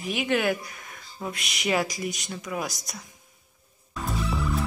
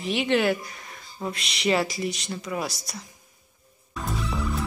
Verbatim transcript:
двигает. Вообще отлично просто.